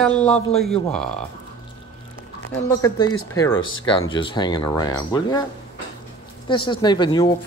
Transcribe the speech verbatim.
How lovely you are. And look at these pair of scungers hanging around, will you? This isn't even your